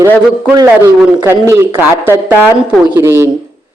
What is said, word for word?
இரவுக்குள் அதை உன் கண்ணில் காட்டத்தான் போகிறேன்.